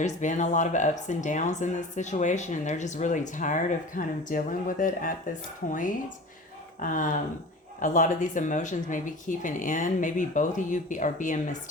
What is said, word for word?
There's been a lot of ups and downs in this situation, and they're just really tired of kind of dealing with it at this point. Um, a lot of these emotions may be keeping in. Maybe both of you be, are being mistaken.